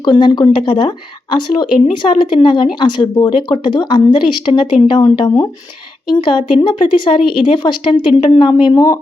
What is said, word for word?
ఉందనుకుంటా కదా, అసలు ఎన్నిసార్లు తిన్నా కానీ అసలు బోరే కొట్టదు. అందరూ ఇష్టంగా తింటూ ఉంటాము. ఇంకా తిన్న ప్రతిసారి ఇదే ఫస్ట్ టైం తింటున్నామేమో